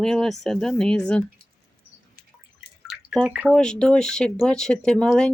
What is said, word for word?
Милася донизу. Також дощик, бачите, маленький.